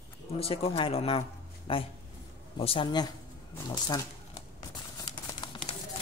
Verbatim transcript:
Nó sẽ có hai loại màu. Đây, màu xanh nha, màu xanh.